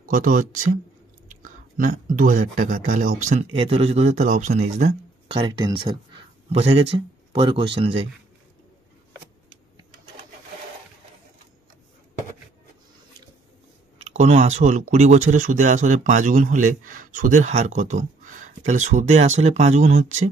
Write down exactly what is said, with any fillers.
কত হচ্ছে না দু হাজার টাকা। তাহলে অপশান এতে রয়েছে দু হাজার, তাহলে option A is the correct answer. বোঝা গেছে? পরের কোয়েশ্চেনে যাই। কোনো আসল কুড়ি বছরে সুদে আসলে পাঁচ গুণ হলে সুদের হার কত? তাহলে সুদে আসলে পাঁচ গুণ হচ্ছে